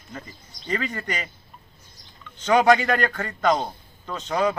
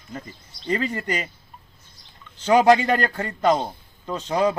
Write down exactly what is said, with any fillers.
નથી. એવી જ રીતે સહભાગીદારી ખરીદતા હો તો સહ